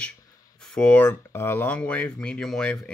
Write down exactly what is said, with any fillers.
for uh, long wave, medium wave,